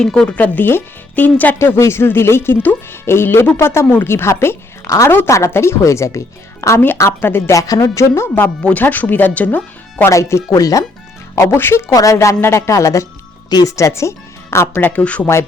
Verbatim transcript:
কৌটোটা দিয়ে তিন চারটে হুইসেল দিলেই কিন্তু এই লেবু পাতা মুরগি ভাপে আরও তাড়াতাড়ি হয়ে যাবে। আমি আপনাদের দেখানোর জন্য বা বোঝার সুবিধার জন্য কড়াইতে করলাম। অবশ্যই কড়ার রান্নার একটা আলাদা টেস্ট আছে, আপনারা কেউ সময়